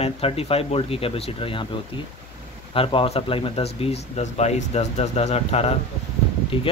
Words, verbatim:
पैंतीस वोल्ट की कैपेसिटर यहाँ पे होती है। हर पावर सप्लाई में दस बीस, दस बाईस, दस दस, दस अट्ठारह, ठीक है।